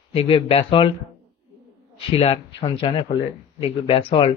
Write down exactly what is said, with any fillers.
দেখবে ব্যাসল্ট শিলার সঞ্চয়নের ফলে দেখবে ব্যাসল্ট